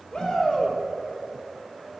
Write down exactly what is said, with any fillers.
(no speech)